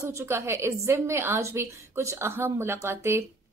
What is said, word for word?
हो चुका है। इस जिम में आज भी कुछ अहम मुलाकातें